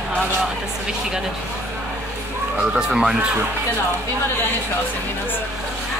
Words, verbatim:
Aber desto wichtiger eine Tür. Also das wäre meine Tür. Genau. Wie würde deine Tür aussehen, Linus?